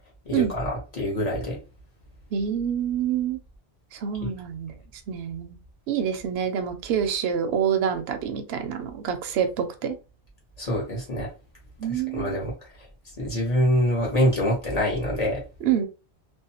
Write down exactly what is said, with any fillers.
いるかなっていうぐらいで。えー、そうなんですね。いいですね。でも九州横断旅みたいなの、学生っぽくて。そうですね。確かに、まあでも、自分は免許持ってないので、うん、